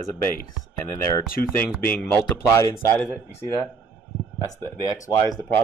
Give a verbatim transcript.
as a base, and then there are two things being multiplied inside of it. You see that? That's the, the xy is the product.